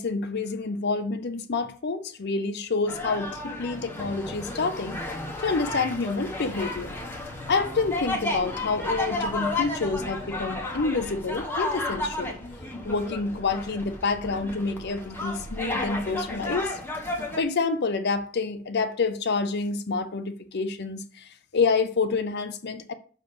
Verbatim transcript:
Increasing involvement in smartphones really shows how deeply technology is starting to understand human behavior. I often think about how A I driven features have become invisible yet essential, working quietly in the background to make everything smooth and personalized. For example, adapting, adaptive charging, smart notifications, A I photo enhancement,